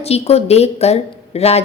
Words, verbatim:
बच्ची को देखकर राजा